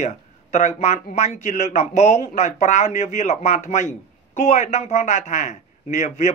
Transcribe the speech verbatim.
Trời bạn bánh chỉ lực đầm bốn đại prao nia viên lọc bàn thầm cua đăng phong đại thả nia viên